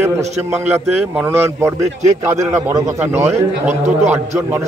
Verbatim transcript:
পশ্চিমবাংলাতে মনোনয়ন পর্বে কে কাদের একটা বড় কথা নয়, অন্তত আটজন মানুষ